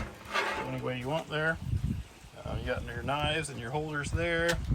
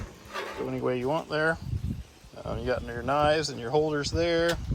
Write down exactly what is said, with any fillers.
any way you want there. Uh, you got your knives and your holders there.